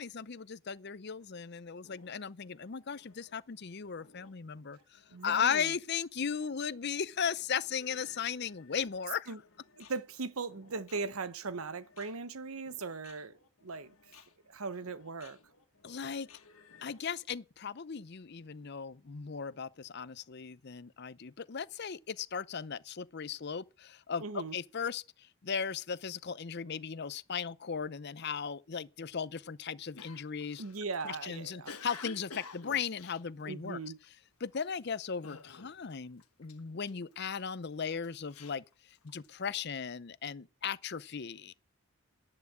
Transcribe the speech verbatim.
funny, some people just dug their heels in, and it was like and I'm thinking, "Oh my gosh, if this happened to you or a family member, I Right. think you would be assessing and assigning way more." So, the people that they had had traumatic brain injuries or, like, how did it work? Like, I guess and probably you even know more about this honestly than I do, but let's say it starts on that slippery slope of, Mhm. okay, first there's the physical injury, maybe, you know, spinal cord, and then how like, there's all different types of injuries, Yeah, yeah, concussions, and yeah. how things affect the brain and how the brain works. Mhm. But then I guess over time, when you add on the layers of, like, depression and atrophy